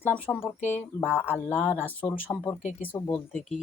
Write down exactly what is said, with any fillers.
ইসলাম সম্পর্কে বা আল্লাহ রাসূল সম্পর্কে কিছু বলতে গিয়ে